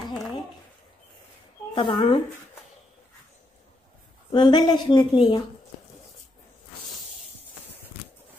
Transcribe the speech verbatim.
اهي طبعا ونبلش بنتنية.